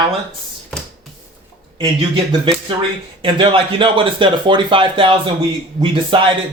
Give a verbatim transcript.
balance and you get the victory. And they're like, you know what, instead of forty-five thousand, we, we decided